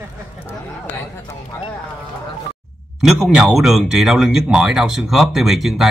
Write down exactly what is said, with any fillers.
Nước cốt nhậu uống đường trị đau lưng nhức mỏi, đau xương khớp, tê bì chân tay.